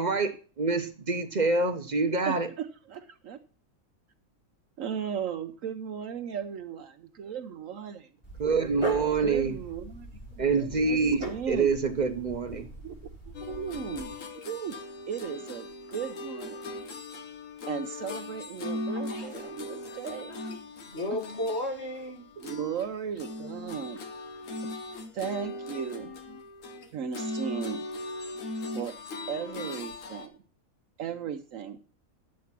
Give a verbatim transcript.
All right, Miss Details, you got it. Oh, good morning, everyone. Good morning. Good Good morning. morning. Indeed, it Yes. is a good morning. Mm, mm, It is a good morning. And celebrating your birthday on this day. Good morning. Glory to God. Thank you, Ernestine, for everything. Everything.